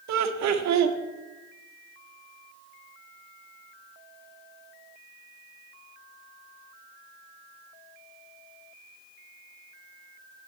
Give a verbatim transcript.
(no speech)